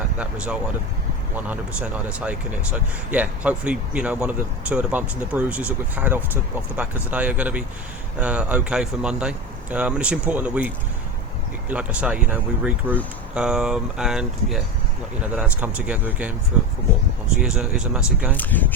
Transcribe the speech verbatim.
that, that result, I'd have one hundred percent I'd have taken it. So yeah, hopefully, you know, one of the two of the bumps and the bruises that we've had off to, off the back of today are going to be uh, okay for Monday. Um, and it's important that we, like I say, you know, we regroup um, and yeah, you know, the lads come together again for, for what obviously is a is a massive game.